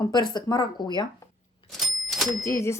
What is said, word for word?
персик маракуя. Тоді зі